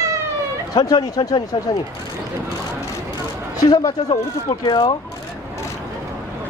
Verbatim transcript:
천천히 천천히 천천히 시선 맞춰서 오른쪽 볼게요.